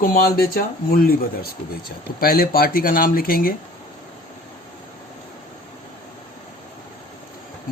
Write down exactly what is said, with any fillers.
को माल बेचा, मुरली ब्रदर्स को बेचा। तो पहले पार्टी का नाम लिखेंगे,